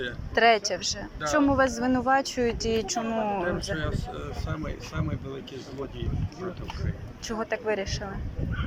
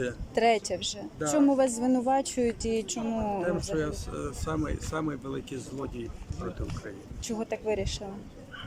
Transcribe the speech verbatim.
Третє вже. Да. Чому вас звинувачують і чому? Тому що я самий, самий великий злодій в цій країні. Чого так вирішили?